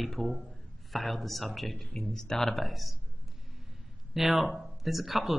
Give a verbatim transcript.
people failed the subject in this database. Now, there's a couple of